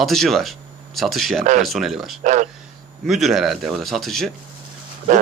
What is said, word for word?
Satıcı var. Satış yani, evet. Personeli var. Evet. Müdür herhalde o da satıcı.